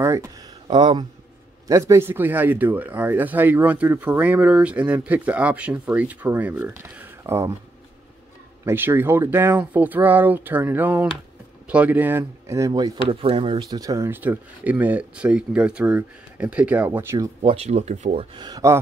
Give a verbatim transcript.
All right. Um, that's basically how you do it. All right. That's how you run through the parameters and then pick the option for each parameter. Um, make sure you hold it down, full throttle, turn it on, plug it in, and then wait for the parameters to tones to emit so you can go through and pick out what you're what you're looking for. Uh,